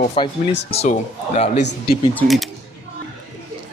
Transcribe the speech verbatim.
for five minutes. So uh, let's dip into it.